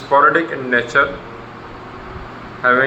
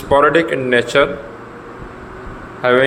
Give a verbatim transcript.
sporadic in nature, having